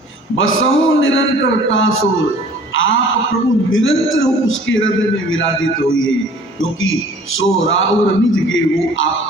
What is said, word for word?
बसहु निरंतर तासुर, आप प्रभु निरंतर उसके हृदय में विराजित होइए, क्योंकि सो राउर निज गे वो आप